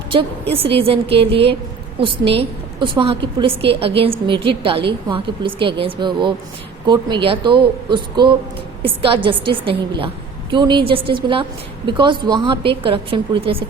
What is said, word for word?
जब इस रीज़न के लिए उसने उस वहाँ की पुलिस के अगेंस्ट में रिट डाली, वहाँ की पुलिस के अगेंस्ट में वो कोर्ट में गया, तो उसको इसका जस्टिस नहीं मिला। क्यों नहीं जस्टिस मिला? बिकॉज वहाँ पे करप्शन पूरी तरह से